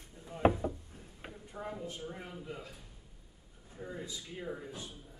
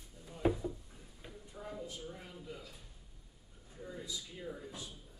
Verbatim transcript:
In my travels around uh, various ski areas in the